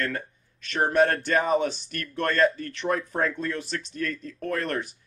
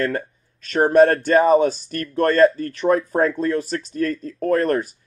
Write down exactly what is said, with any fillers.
Shermetta, Dallas. Steve Goyette, Detroit. Frank Leo, sixty-eight, the Oilers.